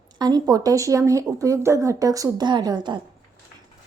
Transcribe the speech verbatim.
आणि पोटॅशियम हे उपयुक्त घटकसुद्धा आढळतात.